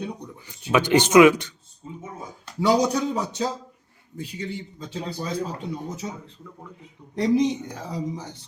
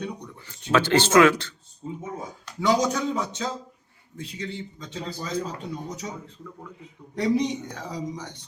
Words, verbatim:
করে পাঠাচ্ছি। বাচ্চা স্টুডেন্ট স্কুল পড়ুয়া ন বছরের বাচ্চা, বেসিক্যালি বাচ্চাটার বয়স মাত্র ন বছর। এমনি